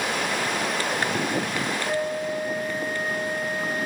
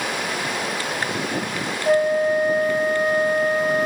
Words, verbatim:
(no speech)